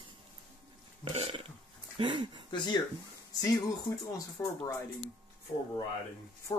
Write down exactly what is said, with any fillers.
Dus hier, zie hoe goed onze voorbereiding. Voorbereiding. Voor